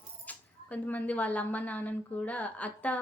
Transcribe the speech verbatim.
కొంతమంది వాళ్ళ అమ్మ నాన్నను కూడా అత్త